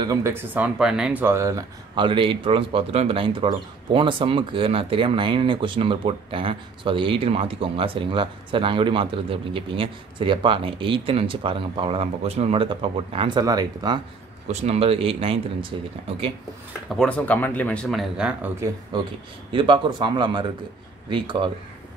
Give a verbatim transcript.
Welcome டெக்ஸ் seven point nine. So அதில் already eight problems பார்த்துட்டோம். இப்போ நைன்த் ப்ராப்ளம். போன சம்முக்கு நான் தெரியாமல் நைனே கொஸ்டின் நம்பர் போட்டேன். ஸோ அதை எயிட்டுன்னு மாற்றிக்கோங்க, சரிங்களா? சார் நாங்கள் எப்படி மாற்றுறது அப்படின்னு கேட்பீங்க. சரிப்பா, நான் எயித்துன்னு நினச்சி பாருங்கப்பா, அவ்வளோதான். கொஸ்டின் நம்பர் மட்டும் தப்பாக போட்டேன், ஆன்சர் தான் ரைட்டு தான். கொஸ்டின் நம்பர் எயிட் நைன்த்து நினச்சி எழுதிட்டேன். ஓகே, நான் போன சம் கமெண்ட்லேயே மென்ஷன் பண்ணியிருக்கேன். ஓகே ஓகே இது பார்க்க ஒரு ஃபார்முலா மாதிரி இருக்குது. ரீகால்